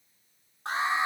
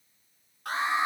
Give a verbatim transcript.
(no speech)